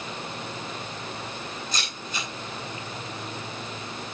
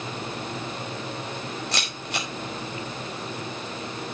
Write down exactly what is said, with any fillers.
(no speech)